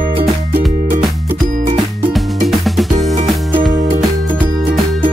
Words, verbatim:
(no speech)